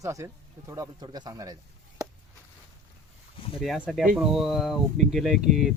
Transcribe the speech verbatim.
असेल ते थोडं आपण थोडक्यात सांगणार आहे. तर यासाठी आपण ओपनिंग केलंय की